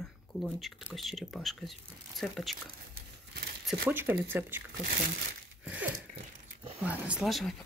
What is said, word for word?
Кулончик такой с черепашкой. Цепочка. Цепочка или цепочка? Как-то. Ладно, слаживай пока.